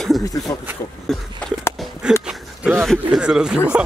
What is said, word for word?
Ты fucking что? Да, ты раз